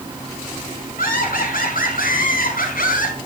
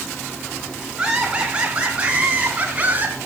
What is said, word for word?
(no speech)